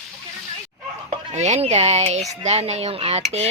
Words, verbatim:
Ayan guys, done na yung ating